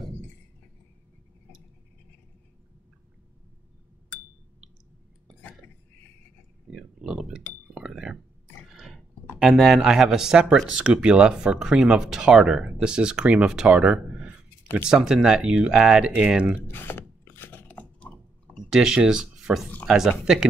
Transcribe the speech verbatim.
Yeah, a little bit more there. And then I have a separate scupula for cream of tartar. This is cream of tartar. It's something that you add in dishes for as a thickening